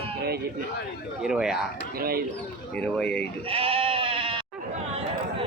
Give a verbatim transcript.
ఇరవై ఇరవై ఇరవై ఐదు